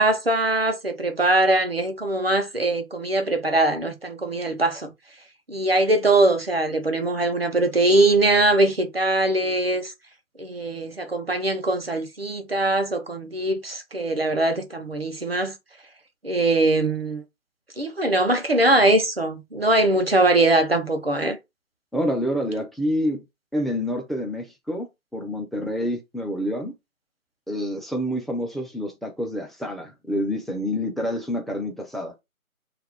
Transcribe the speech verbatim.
casa, se preparan, y es como más eh, comida preparada, no es tan comida al paso. Y hay de todo, o sea, le ponemos alguna proteína, vegetales, eh, se acompañan con salsitas o con dips, que la verdad están buenísimas. Eh, y bueno, más que nada eso, no hay mucha variedad tampoco, ¿eh? Órale, órale. Aquí en el norte de México, por Monterrey, Nuevo León, eh, son muy famosos los tacos de asada, les dicen, y literal es una carnita asada.